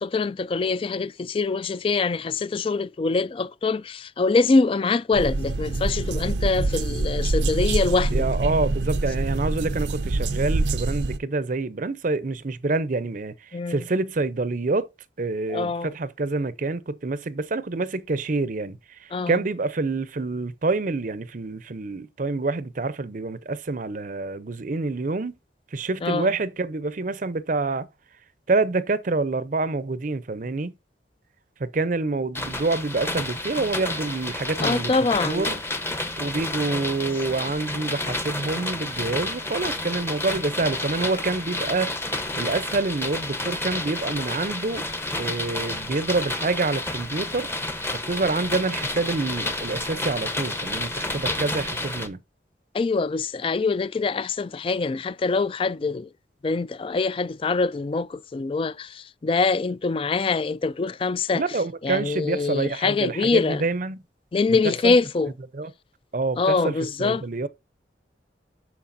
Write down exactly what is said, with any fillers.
فترة انتقالية في حاجات كتير وحشة فيها، يعني حسيتها شغلة ولاد أكتر، أو لازم يبقى معاك ولد، لكن ما ينفعش تبقى أنت في الصيدلية يا لوحدك، اه فاهم؟ بالظبط، يعني انا عاوز اقول لك انا كنت شغال في براند كده، زي براند صي... مش مش براند يعني م- مم. سلسله صيدليات، آه، اه فاتحه في كذا مكان. كنت ماسك، بس انا كنت ماسك كاشير يعني. كان اه بيبقى في ال... في التايم ال... يعني في ال... في التايم الواحد، انت عارفه اللي بيبقى متقسم على جزئين اليوم. في الشيفت اه الواحد كان بيبقى فيه مثلا بتاع ثلاث دكاتره ولا اربعه موجودين، فماني. فكان الموضوع بيبقى اسهل بكتير، هما بياخدوا الحاجات من اه طبعا. الدكتور وبيجوا عندي بحاسبهم بالجهاز وخلاص. كان الموضوع بيبقى سهل، وكمان هو كان بيبقى الأسهل إن هو الدكتور كان بيبقى من عنده، آه، بيضرب الحاجة على الكمبيوتر، فبتظهر عندي أنا الحساب ال- الأساسي على طول، تمام، مفيش كده كذا يحسب لي أنا. ايوه بس ايوه ده كده احسن في حاجه، ان حتى لو حد بنت او اي حد اتعرض للموقف اللي هو ده انتوا معاها، انت بتقول خمسه، لا، لو ما كانش بيحصل يعني أي حاجه. حاجه الحاجات دي كبيره، دايما لان بتحصل في بيخافوا. الصيدليات. اه اه بتحصل في بالظبط. الصيدليات.